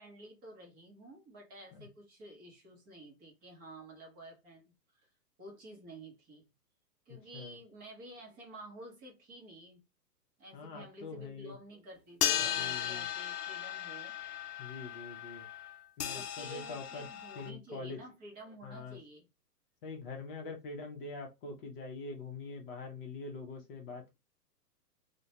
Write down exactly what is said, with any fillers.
Friendly तो रही हूँ, बट ऐसे हाँ, कुछ इश्यूज नहीं थे कि हाँ मतलब बॉयफ्रेंड, वो चीज नहीं थी। अच्छा। क्योंकि मैं भी ऐसे माहौल से थी नहीं, हाँ, ऐसे आप फैमिली तो से भी भाई बिलोंग नहीं करती थी जहाँ पे जी, ऐसे फ्रीडम हो। जी, जी, जी। नहीं, आपका क्योंकि भाई हर प्रॉपर चीज होनी चाहिए कॉलेज। ना, फ्रीडम होना हाँ, चाहिए। सही, घर में अगर फ्रीडम दे आपको कि जाइए घूमिए बाहर मिलिए लोगों से बात